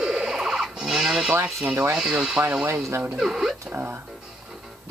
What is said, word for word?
Another Galaxian door. I have to go quite a ways though to, to uh,